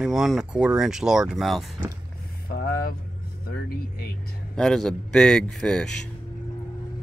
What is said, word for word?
twenty-one and a quarter inch largemouth. five thirty-eight. That is a big fish.